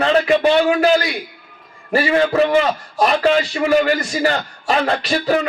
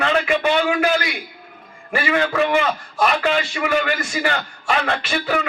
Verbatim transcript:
నడక బాగుండాలి. నిజమే ప్రభువా, ఆకాశంలో వెలిసిన ఆ నక్షత్రం